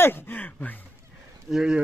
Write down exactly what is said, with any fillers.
Iya iya.